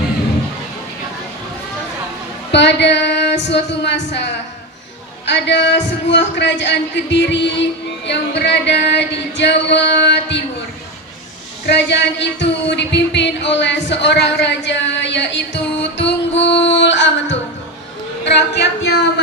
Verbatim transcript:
Pada suatu masa, ada sebuah kerajaan Kediri yang berada di Jawa Timur. Kerajaan itu dipimpin oleh seorang raja, yaitu Tunggul Ametung. Rakyatnya